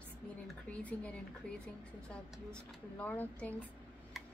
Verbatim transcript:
It's been increasing and increasing since I've used a lot of things.